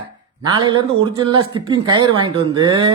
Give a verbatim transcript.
நாளையிலேருந்து ஒரிஜினலாக ஸ்கிப்பிங் கயிறு வாங்கிட்டு வந்து